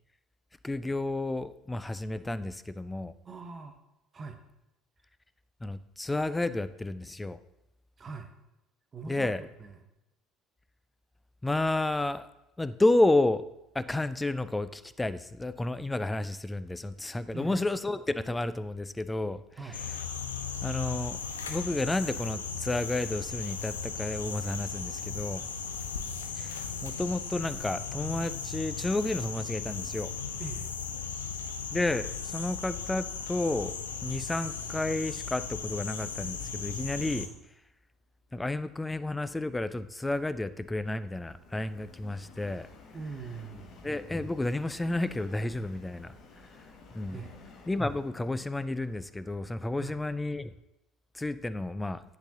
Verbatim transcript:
副業を、まあ、始めたんですけども、ああ、はい。あの、ツアーガイドやってるんですよ。はい。面白そうですで、ね。まあ、まあどうあ感じるのかを聞きたいです。だからこの今が話するんで、そのツアーガイド面白ええそうっていうのは多分あると思うんですけど、はい。あの、僕がなんでこのツアーガイドをするに至ったかをまず話すんですけど、もともとなんか友達、中国人の友達がいたんですよ。ええで、その方とに、さんかいしか会ったことがなかったんですけど、いきなり、なんか、あゆむくん英語話せるからちょっとツアーガイドやってくれないみたいな ライン が来まして、うん。で、え、僕何も知らないけど大丈夫みたいな。うん。ええで今僕、鹿児島にいるんですけど、その鹿児島についての、まあ、